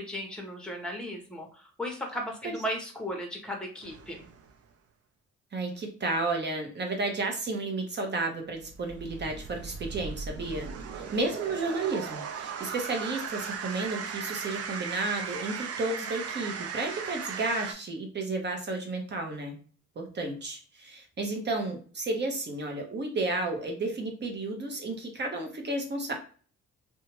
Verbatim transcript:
gente no jornalismo? Ou isso acaba sendo uma escolha de cada equipe? Aí que tá, olha, na verdade há sim um limite saudável para disponibilidade fora do expediente, sabia? Mesmo no jornalismo. Especialistas recomendam que isso seja combinado entre todos da equipe, para evitar desgaste e preservar a saúde mental, né? Importante. Mas então, seria assim, olha, o ideal é definir períodos em que cada um fica responsável.